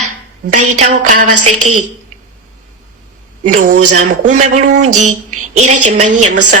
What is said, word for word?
bayitawo kaabaseke ndowooza mukuume bulungi era kyemmanyi yamusa